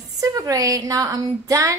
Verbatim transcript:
Super great. Now I'm done